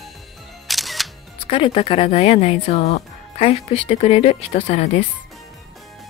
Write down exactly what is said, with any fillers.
疲れた体や内臓を回復してくれる一皿です。